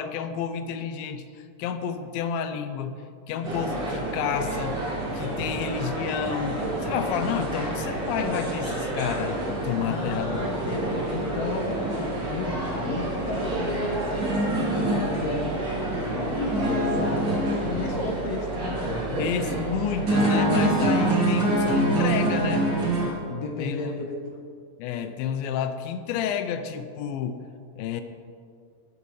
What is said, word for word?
que é um povo inteligente, que é um povo que tem uma língua, que é um povo que caça, que tem religião. Você vai falar, não, então você não vai invadir esses caras, tomar terra. Esse, muitos, né? Mas aí tem uns que entrega, né? Tem, é, tem uns relatos que entrega, tipo, é,